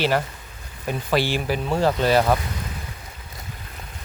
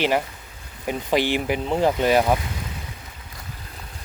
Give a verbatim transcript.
นะเป็นฟิล์มเป็นเมือกเลยครับ